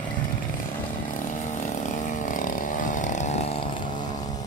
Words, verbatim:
(no speech)